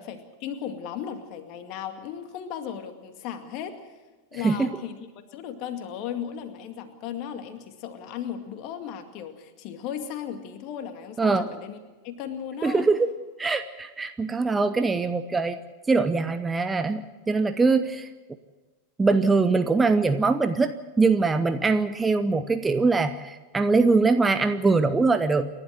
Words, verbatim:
phải kinh khủng lắm, là phải ngày nào cũng không bao giờ được xả hết, là thì thì mới giữ được cân. Trời ơi, mỗi lần mà em giảm cân á là em chỉ sợ là ăn một bữa mà kiểu chỉ hơi sai một tí thôi là ngày hôm sau chắc Ờ. phải lên cái cân luôn á. Hông có đâu, cái này một, ờ, chế độ dài mà, cho nên là cứ bình thường mình cũng ăn những món mình thích, nhưng mà mình ăn theo một cái kiểu là ăn lấy hương lấy hoa, ăn vừa đủ thôi là được.